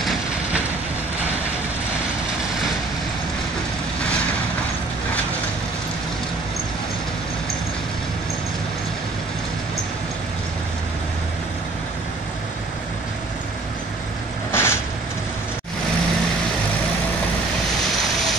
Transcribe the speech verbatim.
(no speech)